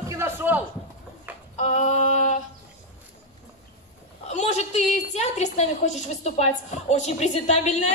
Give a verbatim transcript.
Ты нашел? А... Может, ты в театре с нами хочешь выступать? Очень презентабельная